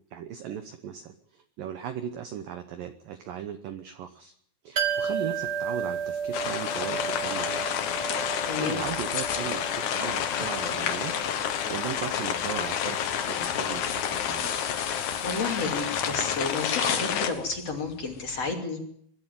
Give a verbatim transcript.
يعني اسأل نفسك مثلًا لو الحاجة دي اتقسمت على تلاتة هيطلع لنا كام شخص؟ وخلّي نفسك تتعود على التفكير كده وأنت واقف قدام كل ما تعدي كده تحل مشكلة أول بسرعة وعملية يبقى أنت أصلًا بتدوّر على حاجة تفيدك والله يا ريت، بس لو شُفت في حاجة بسيطة ممكن تساعدني